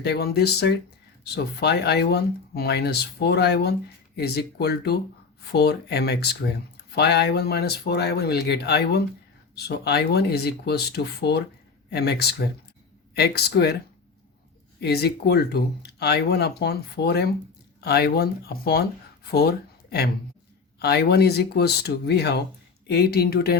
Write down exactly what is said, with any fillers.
take on this side. So five i one minus four i one is equal to four mx square. five i one minus four i one will get i one. So i one is equals to four mx square. X square is equal to i one upon four m, i one upon four m. i one is equals to, we have eight into ten